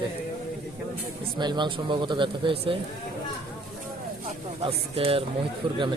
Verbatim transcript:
ইসমাইল মাল সম্ভবত ব্যথা পেয়েছে। আজকের মহিতপুর গ্রামে